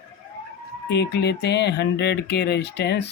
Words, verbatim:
एक लेते हैं हंड्रेड के रेजिस्टेंस